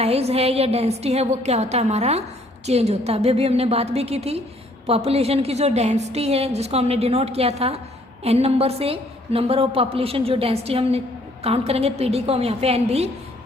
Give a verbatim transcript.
Size है या density है वो क्या होता है, हमारा चेंज होता है। अभी अभी हमने बात भी की थी पॉपुलेशन की जो डेंसिटी है जिसको हमने डिनोट किया था एन नंबर से, नंबर ऑफ पॉपुलेशन जो डेंसिटी हमने काउंट करेंगे पी डी को हम यहाँ पे एन भी